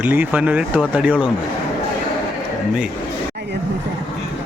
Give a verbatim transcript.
Leaf തന്നെ ഒരു എട്ട് പത്തടിയോളം ഉണ്ട്. അമ്മേ